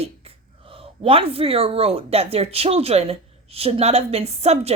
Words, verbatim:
One viewer wrote that their children should not have been subject